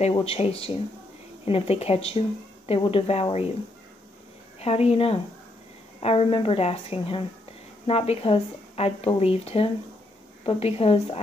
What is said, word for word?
they will chase you, and if they catch you, they will devour you." "How do you know?" I remembered asking him, not because I believed him, but because